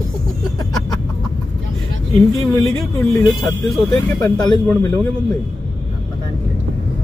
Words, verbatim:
इनकी मिली गई कुंडली, जो छत्तीस होते हैं इनके पैंतालीस गुण मिलोगे मम्मी।